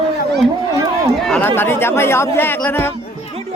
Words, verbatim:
เอาละตอนนี้จะไม่ยอมแยกแล้วนะครับ